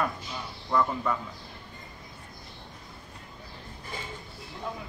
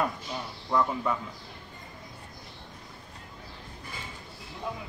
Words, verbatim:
waaw kon baax na